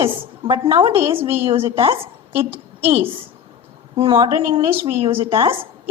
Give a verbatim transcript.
is, but nowadays we use it as it is. In modern English we use it as